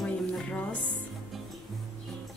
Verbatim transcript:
شوية من الراس